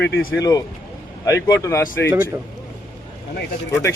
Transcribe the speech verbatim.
పీటీసీలు హైకోర్టును ఆశ్రయించి ప్రొటెక్షన్